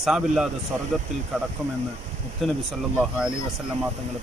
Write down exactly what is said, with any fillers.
ഹിസാബില്ലാതെ സ്വർഗ്ഗത്തിൽ കടക്കുമെന്ന് മുത്തുനബി സല്ലല്ലാഹു അലൈഹി വസല്ലമ തങ്ങൾ